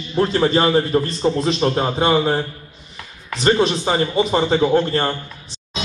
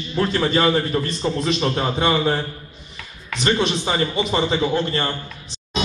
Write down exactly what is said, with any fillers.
multimedialne widowisko muzyczno-teatralne z wykorzystaniem otwartego ognia.